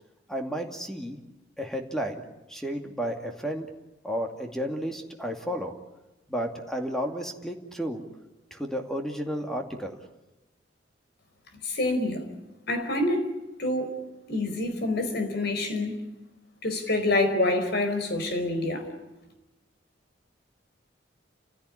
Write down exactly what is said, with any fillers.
I might see a headline shared by a friend or a journalist I follow, but I will always click through to the original article. Same here. I find it too easy for misinformation to spread like wildfire on social media.